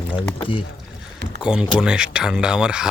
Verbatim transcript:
কনকনে ঠান্ডা আমার